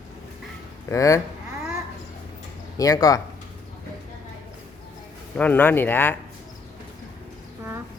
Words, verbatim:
เออยังก่อนนอนนอนนี่ละ